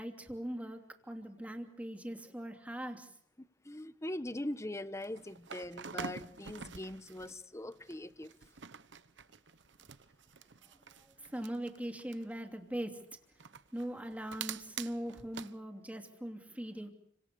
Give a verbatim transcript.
write homework on the blank pages for hours. We didn't realize it then, but these games were so creative. Summer vacation were the best. No alarms, no homework, just full freedom.